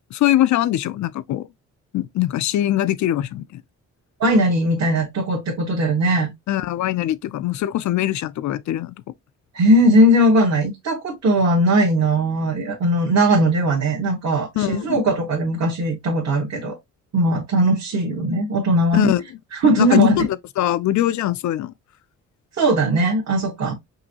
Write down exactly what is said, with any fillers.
そういう場所あるんでしょ？なんかこう、なんか試飲ができる場所みたいワイナリーみたいなとこってことだよね。な。うん、ワイナリーっていうか、もうそれこそメルシャンとかがやってるようなとこ。へえ、全然わかんない。行ったことはないな。いやあの、長野ではね、なんか、静うん。岡とかで昔行ったことあるけど、まあ、楽しいよね。大人はね。うん。大人なんか日はね。本だとさ、無料じゃん、そういうの。そうだね。あ、そっか。